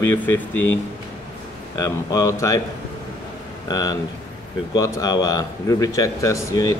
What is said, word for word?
W fifty um, oil type, and we've got our lubricant test unit